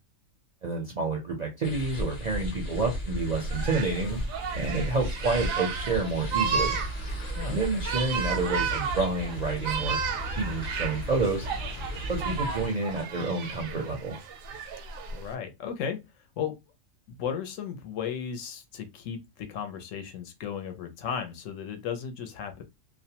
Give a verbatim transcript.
And then smaller group activities or pairing people up can be less intimidating, and it helps quiet folks share more easily. And then sharing in other ways like drawing, writing, or even showing photos lets people join in at their own comfort level. Right. Okay. Well, what are some ways to keep the conversations going over time so that it doesn't just happen